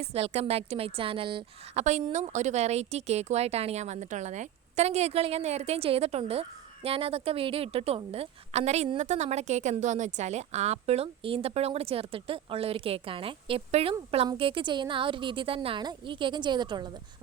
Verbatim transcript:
Welcome back to my channel. അപ്പോൾ ഇന്നും ഒരു വെറൈറ്റി കേക്കുമായിട്ടാണ് ഞാൻ വന്നിട്ടുള്ളത്. ഇത്തരം കേക്കുകൾ ഞാൻ നേരത്തെയും ചെയ്തിട്ടുണ്ട്, ഞാനതൊക്കെ വീഡിയോ ഇട്ടിട്ടുമുണ്ട്. അന്നേരം ഇന്നത്തെ നമ്മുടെ കേക്ക് എന്തുവാന്ന് വെച്ചാൽ ആപ്പിളും ഈന്തപ്പഴവും കൂടി ചേർത്തിട്ട് ഉള്ള ഒരു കേക്കാണ്. എപ്പോഴും പ്ലം കേക്ക് ചെയ്യുന്ന ആ ഒരു രീതി തന്നെയാണ് ഈ കേക്കും ചെയ്തിട്ടുള്ളത്.